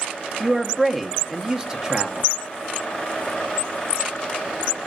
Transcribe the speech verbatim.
You are brave and used to travel.